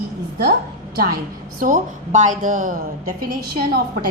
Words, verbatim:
is the time. So by the definition of potential